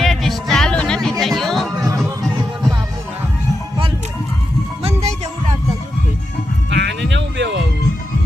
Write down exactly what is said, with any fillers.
ચાલુ નથી થયું.